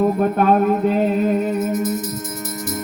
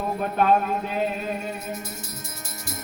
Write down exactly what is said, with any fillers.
બતાવી દે